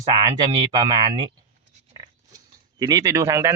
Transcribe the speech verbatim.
สารจะมีประมาณนี้ทีนี้ไปดูทางด้าน